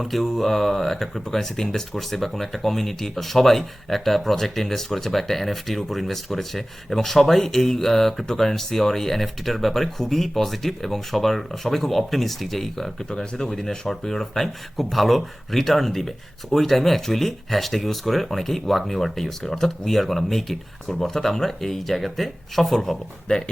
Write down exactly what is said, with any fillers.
কেউ একটা ক্রিপ্টোকারেন্সিতে ইনভেস্ট করছে বা কোনো একটা কমিউনিটি সবাই একটা প্রজেক্টে ইনভেস্ট করেছে বা একটা এনএফটির উপর ইনভেস্ট করেছে এবং সবাই এই ক্রিপ্টোকারেন্সি আর এই এনএফটিটার ব্যাপারে খুবই পজিটিভ এবং সবার সবাই খুব অপটিমিস্টিক যে এই ক্রিপ্টোকারেন্সিতে within a short period of time খুব ভালো রিটার্ন দিবে। সো ওই টাইমে অ্যাকচুয়ালি হ্যাশট্যাগ ইউজ করে অনেকেই ওয়াগমি ওয়ার্ডটা ইউজ করে, অর্থাৎ we are gonna make it করবো, অর্থাৎ আমরা এই জায়গাতে সফল হব।